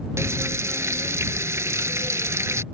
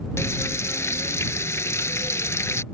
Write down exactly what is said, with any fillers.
(no speech)